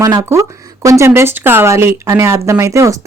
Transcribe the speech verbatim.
మనకు కొంచెం రెస్ట్ కావాలి అనే అర్థం అయితే వస్తుంది.